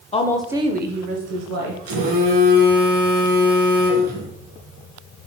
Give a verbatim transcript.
Almost daily he risked his life.